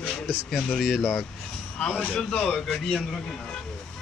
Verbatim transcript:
इसके अंदर ये लाग